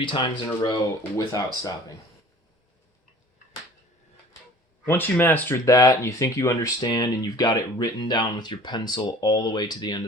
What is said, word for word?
three times in a row without stopping. Once you mastered that and you think you understand and you've got it written down with your pencil all the way to the end of